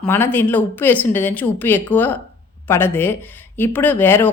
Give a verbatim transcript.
మన దీంట్లో ఉప్పు వేసి ఉండేదని ఉప్పు ఎక్కువ పడదు. ఇప్పుడు వేరే